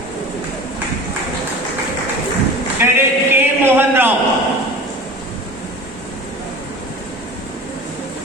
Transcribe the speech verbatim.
Candidate K. Mohan Rao.